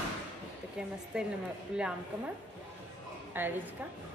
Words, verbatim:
такими стильними плямками. Елічка.